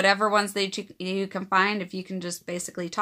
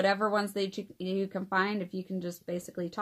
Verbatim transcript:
whatever ones that you, you can find, if you can just basically talk